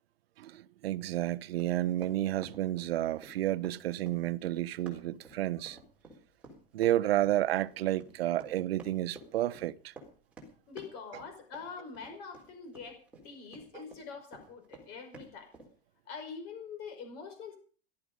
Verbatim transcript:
Exactly, and many husbands uh, fear discussing mental issues with friends. They would rather act like uh, everything is perfect. Because uh, men often get teased instead of supported every time. Uh, even the emotional